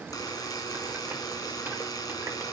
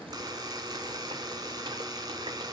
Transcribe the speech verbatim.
(no speech)